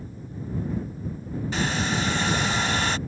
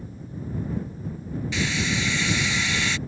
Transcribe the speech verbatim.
(no speech)